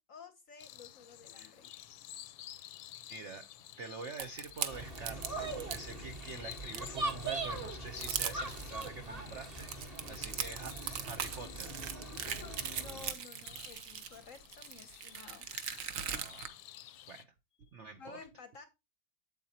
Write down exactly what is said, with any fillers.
O C, los Juegos del Hambre. Mira, te lo voy a decir por descarte, porque sé que quien la escribió fue una mujer, pero no sé si sea esa frase que me nombraste. Así que Harry Potter. No, no, no, es incorrecto, mi estimado. Bueno, no me importa. Vamos a empatar.